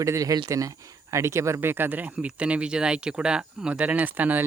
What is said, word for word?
ವಿಡಿಯೋದಲ್ಲಿ ಹೇಳ್ತೇನೆ. ಅಡಿಕೆ ಬರಬೇಕಾದ್ರೆ ಬಿತ್ತನೆ ಬೀಜದ ಆಯ್ಕೆ ಕೂಡ ಮೊದಲನೇ ಸ್ಥಾನದಲ್ಲಿ